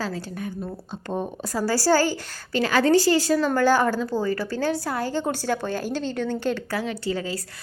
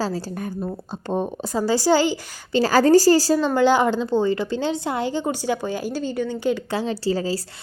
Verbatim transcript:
തന്നിട്ടുണ്ടായിരുന്നു. അപ്പോൾ സന്തോഷമായി. പിന്നെ അതിന് ശേഷം നമ്മൾ അവിടെ നിന്ന് പോയിട്ടോ. പിന്നെ ഒരു ചായയൊക്കെ കുടിച്ചിട്ടാണ് പോയത്. അതിൻ്റെ വീഡിയോ നിങ്ങൾക്ക് എടുക്കാൻ പറ്റിയില്ല ഗൈസ്.